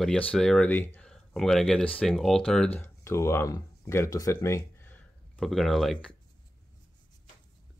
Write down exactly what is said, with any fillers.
but yesterday already. I'm gonna get this thing altered to um, get it to fit me. Probably gonna like